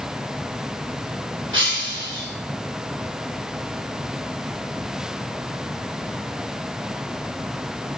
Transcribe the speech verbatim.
(no speech)